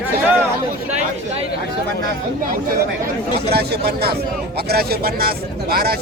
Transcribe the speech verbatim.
आठशे पन्नास, नऊशे रुपये, अकराशे पन्नास, अकराशे पन्नास, बाराशे